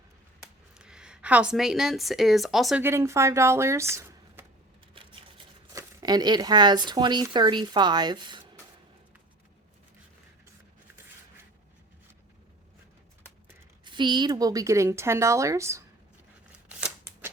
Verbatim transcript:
House maintenance is also getting five dollars. And it has twenty thirty-five. Feed will be getting ten dollars.